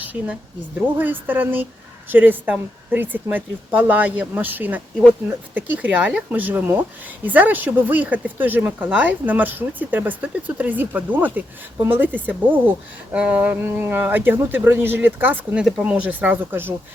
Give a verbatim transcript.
машина, і з другої сторони через там тридцять метрів палає машина. І от в таких реаліях ми живемо. І зараз, щоб виїхати в той же Миколаїв на маршрутці, треба сто-п'ятсот разів подумати, помолитися Богу, одягнути бронежилет, каску не допоможе, сразу кажу.